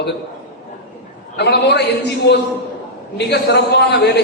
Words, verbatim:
நம்மள போற என்ஜிஓஸ் மிக சிறப்பான வேலை